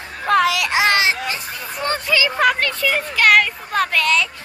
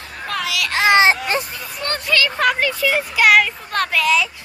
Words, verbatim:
Right, uh, this one's probably too scary for Bobby.